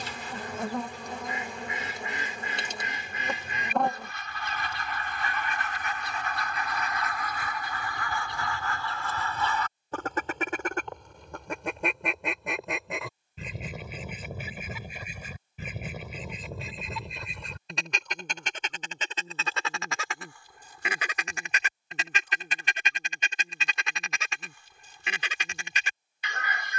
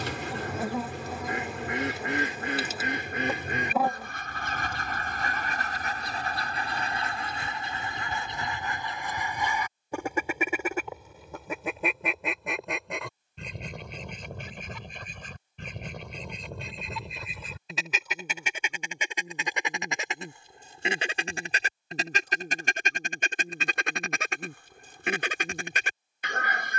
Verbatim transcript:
(no speech)